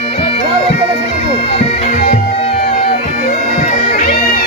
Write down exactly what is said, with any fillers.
(no speech)